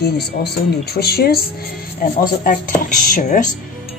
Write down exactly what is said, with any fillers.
It's also nutritious and also add textures